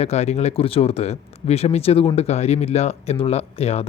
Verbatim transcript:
കാര്യങ്ങളെക്കുറിച്ചോർത്ത് വിഷമിച്ചതുകൊണ്ട് കാര്യമില്ല എന്നുള്ള യാതൊരു